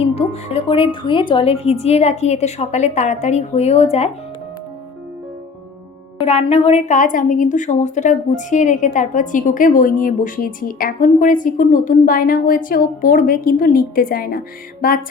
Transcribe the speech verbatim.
কিন্তু ভালো করে ধুয়ে জলে ভিজিয়ে রাখি, এতে সকালে তাড়াতাড়ি হয়েও যায়। রান্নাঘরের কাজ আমি কিন্তু সমস্তটা গুছিয়ে রেখে তারপর চিকুকে বই নিয়ে বসিয়েছি। এখন করে চিকুর নতুন বায়না হয়েছে, ও পড়বে কিন্তু লিখতে চায় না। বাচ্চা